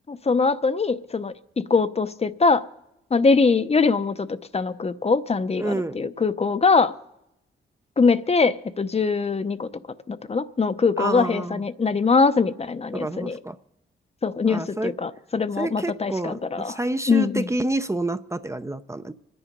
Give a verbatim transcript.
その後に、その行こうとしてた、まあ、デリーよりももうちょっと北の空港、チャンディーガルっていう空港が含めて、えっと、じゅうにことかだったかなの空港が閉鎖になりますみたいなニュースに、そうそうニュースっていうか、それもまた大使館から最終的にそうなったって感じだったんだ。